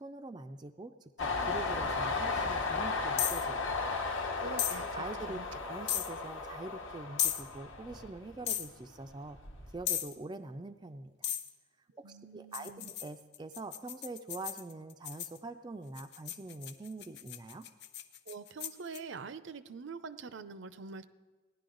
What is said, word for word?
손으로 만지고 직접 기록을 해서 할 수 있는 아이들이 자연 속에서 자유롭게 움직이고 호기심을 해결해 줄 수 있어서 기억에도 오래 남는 편입니다. 혹시 아이들께서 평소에 좋아하시는 자연 속 활동이나 관심 있는 생물이 있나요? 어, 평소에 아이들이 동물 관찰하는 걸 정말